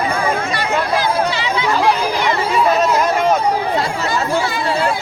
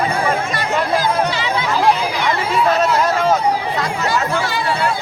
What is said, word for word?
आम्ही